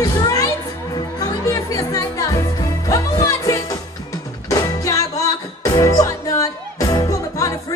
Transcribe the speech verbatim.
It's right. How we be a face like that? What we want it? Jar back. What not? Put me on the free.